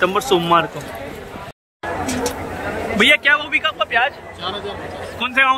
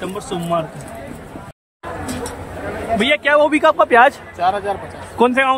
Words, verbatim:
सितंबर सोमवार को। भैया क्या वो भी का आपका प्याज? चार हजार पचास। कौन से गाँव?